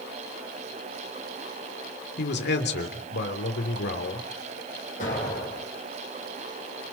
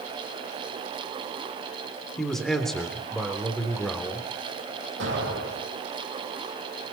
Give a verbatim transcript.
He was answered by a loving growl.